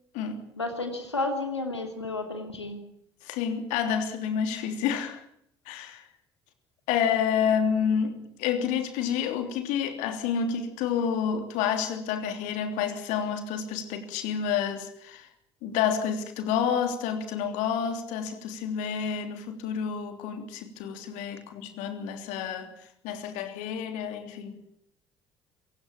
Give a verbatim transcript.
Hum, Bastante sozinha mesmo eu aprendi. sim. Ah, deve ser bem mais difícil. É, hum, eu queria te pedir o que que, assim, o que que tu, tu acha da tua carreira, quais que são as tuas perspectivas das coisas que tu gosta, o que tu não gosta, se tu se vê no futuro, con- se tu se vê continuando nessa, nessa carreira, enfim.